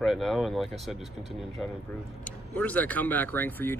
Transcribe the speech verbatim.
right now, and like I said, just continue to try to improve. Where does that comeback rank for you?